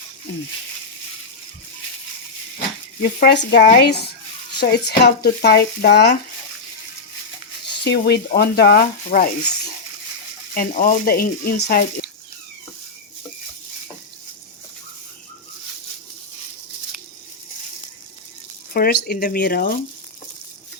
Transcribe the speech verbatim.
Mm. You press, guys, so it's help to type the seaweed on the rice and all the in inside. First in the middle.